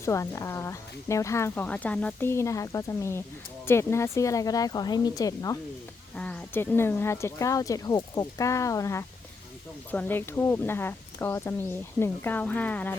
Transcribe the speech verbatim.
ส่วนแนวทางของอาจารย์น็อตตี้นะคะก็จะมีเจ็ดนะคะซื้ออะไรก็ได้ขอให้มีเจ็ดเนาะอ่าเจ็ดหนึ่งนะคะเจ็ดเก้าเจ็ดหกหกเก้านะคะส่วนเลขทูบนะคะก็จะมีหนึ่งเก้าห้านะ